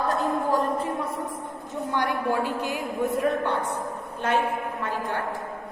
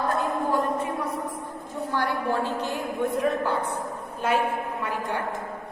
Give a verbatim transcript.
अब involuntary muscles जो हमारे बॉडी के विजरल पार्ट्स लाइक हमारी गट,